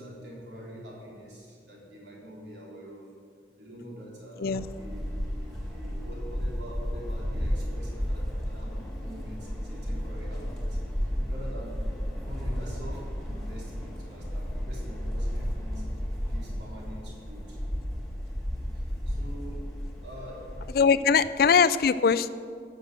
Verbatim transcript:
temporary happiness that they might not be aware of. They don't know that uh, Yes. the what- whatever whatever they are experiencing at that particular moment is a temporary happiness. Rather than moving as well, investing into and start investing in positive things gives permanent growth. So uh, Okay, wait, can I can I ask you a question?